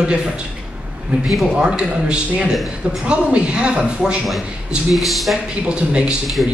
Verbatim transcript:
different. I mean, people aren't going to understand it. The problem we have, unfortunately, is we expect people to make security